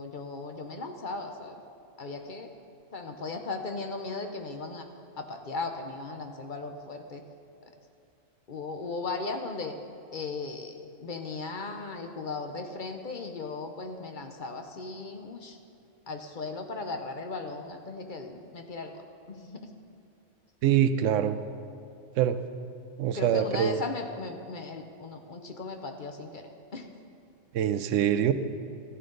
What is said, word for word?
yo, yo me lanzaba, o sea, había que, o sea, no podía estar teniendo miedo de que me iban a, a patear o que me iban a lanzar el balón fuerte. Hubo, hubo varias donde eh, venía el jugador de frente y yo pues me lanzaba así ush, al suelo para agarrar el balón antes de que él me tirara el gol. Sí, claro, claro. O Creo que sea, una de esas pero me, me- me- uno- un chico me pateó sin querer. ¿en serio?